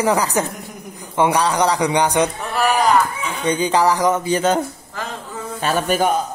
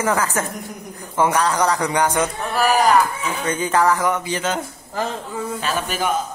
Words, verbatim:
No ngasut. Wong kalah kok tak gelem ngasut. Kowe iki kalah kok piye to? Karepe kok